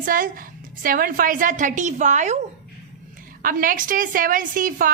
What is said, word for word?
Seven five सा thirty five. अब next है सेवन सी फाइव